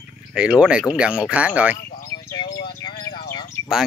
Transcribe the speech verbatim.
Thì lúa này cũng gần một tháng rồi. Ba